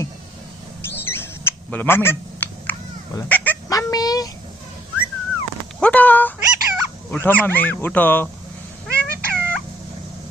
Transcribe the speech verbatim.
बोलो मम्मी, बोलो मम्मी उठो, उठो मम्मी उठो।